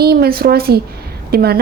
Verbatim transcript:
menstruasi, dimana